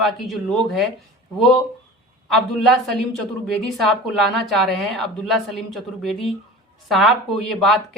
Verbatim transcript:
बाकी जो लोग हैं वो अब्दुल्ला सलीम चतुर्वेदी साहब को लाना चाह रहे हैं। अब्दुल्ला सलीम चतुर्वेदी साहब को ये बात